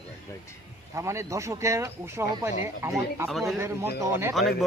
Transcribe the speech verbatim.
তার মানে দর্শকের উৎসাহ পাইলে আমাদের মতো অনেক